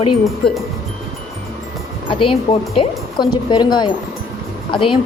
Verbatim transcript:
பொடி உப்பு அதையும் போட்டு கொஞ்சம் பெருங்காயம் அதையும்